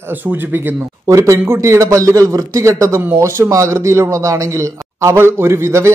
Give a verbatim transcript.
സൂചിപ്പിക്കുന്നു. ഒരു പെൺകുട്ടിയുടെ പല്ലുകൾ വൃത്തികെട്ടതും മോശം ആകൃതിയിലുള്ളതാണെങ്കിൽ അവൾ ഒരു വിധവ